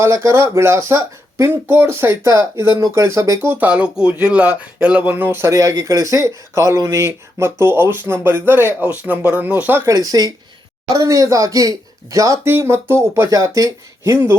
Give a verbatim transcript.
ಪಾಲಕರ ವಿಳಾಸ, pin code ಸಹಿತ ಇದನ್ನು ಕಳಿಸಬೇಕು. ತಾಲೂಕು, ಜಿಲ್ಲಾ ಎಲ್ಲವನ್ನು ಸರಿಯಾಗಿ ಕಳಿಸಿ. ಕಾಲೋನಿ ಮತ್ತು ಹೌಸ್ ನಂಬರ್ ಇದ್ದರೆ ಹೌಸ್ ನಂಬರನ್ನು ಸಹ ಕಳಿಸಿ. ಆರನೆಯದಾಗಿ ಜಾತಿ ಮತ್ತು ಉಪಜಾತಿ, ಹಿಂದೂ